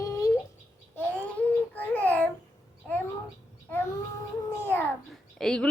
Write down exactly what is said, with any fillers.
এইগুলো